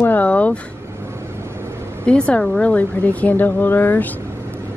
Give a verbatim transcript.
twelve. These are really pretty candle holders.